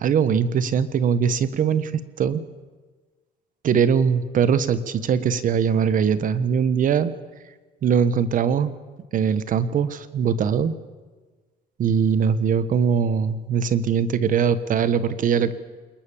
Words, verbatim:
Algo muy impresionante, como que siempre manifestó querer un perro salchicha que se iba a llamar Galleta. Y un día lo encontramos en el campus botado y nos dio como el sentimiento de querer adoptarlo porque ella lo